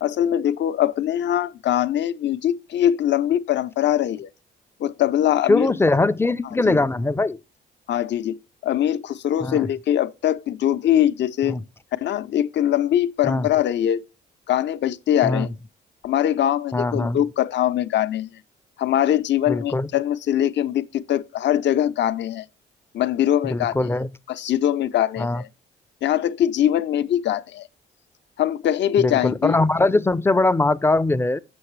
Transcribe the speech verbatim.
असल में देखो, अपने यहाँ गाने म्यूजिक की एक लंबी परंपरा रही है। वो तबला शुरू से हर चीज के लिए गाना है भाई। हाँ जी जी, अमीर खुसरो से लेके अब तक जो भी जैसे है ना, एक लंबी परंपरा रही है, गाने बजते आ रहे हैं। हमारे गांव में देखो लोक कथाओं में गाने हैं, हमारे जीवन में जन्म से लेके मृत्यु तक हर जगह गाने हैं, मंदिरों में गाने हैं, मस्जिदों में गाने हैं, यहाँ तक कि जीवन में भी गाने हैं। हम कहीं भी जाएंगे। और हमारा जो सबसे बड़ा महाकाव्य है